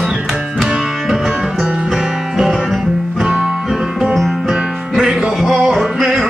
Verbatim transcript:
Make a hard man